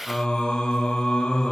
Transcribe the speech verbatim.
Uh...